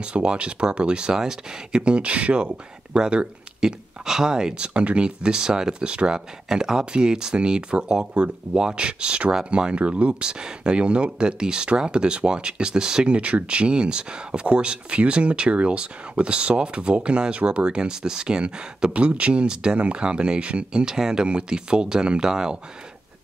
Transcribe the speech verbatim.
Once the watch is properly sized, it won't show. Rather, it hides underneath this side of the strap and obviates the need for awkward watch strap minder loops. Now you'll note that the strap of this watch is the signature jeans. Of course, fusing materials with a soft vulcanized rubber against the skin, the blue jeans denim combination in tandem with the full denim dial